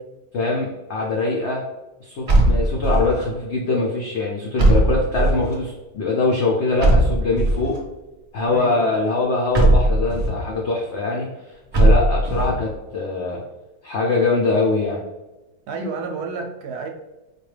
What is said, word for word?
فاهم؟ قاعده رايقه. صوت صوت العربيات خفيف جدا، مفيش يعني صوت البلكونات، انت عارف المفروض بيبقى دوشه وكده، لا الصوت جميل فوق. هوا الهوا بقى هوا البحر ده، انت حاجه تحفه يعني. فلا بصراحه كانت آه، حاجه جامده قوي يعني. ايوه انا بقول لك.